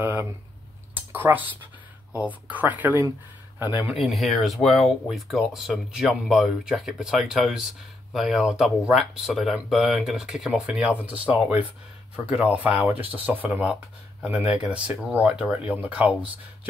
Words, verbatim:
um, crusp of crackling. And then in here as well, we've got some jumbo jacket potatoes. They are double wrapped so they don't burn. Going to kick them off in the oven to start with for a good half hour just to soften them up. And then they're going to sit right directly on the coals.